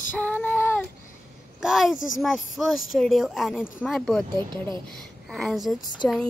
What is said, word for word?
channel. Guys, this is my first video and it's my birthday today, as it's twenty